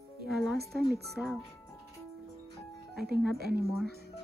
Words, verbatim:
Yeah, last time it sell. I think not anymore.